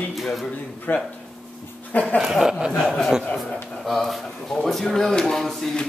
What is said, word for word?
You have everything prepped. uh, what you really want to see me